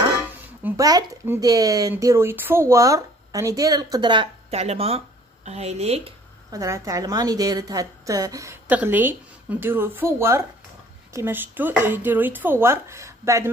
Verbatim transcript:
ومن بعد نديرو يتفور. راني دايره القدره تاع الماء هاي ليك، قدره تاع الماء راني دايرتها تغلي، نديرو يفور كيما شفتوا، يديرو يتفور. بعد